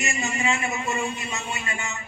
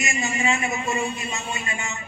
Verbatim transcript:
Ngangrana bagkurong imangoy na na